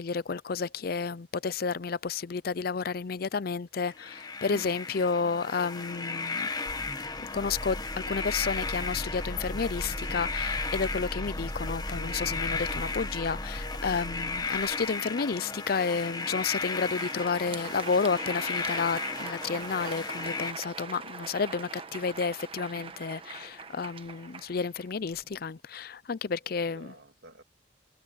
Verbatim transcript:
Scegliere qualcosa che potesse darmi la possibilità di lavorare immediatamente. Per esempio, um, conosco alcune persone che hanno studiato infermieristica e da quello che mi dicono, poi non so se mi hanno detto una bugia, um, hanno studiato infermieristica e sono state in grado di trovare lavoro appena finita la, la triennale, quindi ho pensato, ma non sarebbe una cattiva idea effettivamente um, studiare infermieristica, anche perché